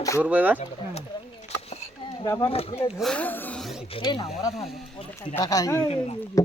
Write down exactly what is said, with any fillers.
ধরবো এবার ব্যাপারটা খুলে ধরবো এই না ওরা ধরবে টাকা